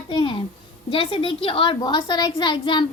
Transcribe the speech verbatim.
हैं। जैसे देखिए और बहुत सारा एग्जाम्पल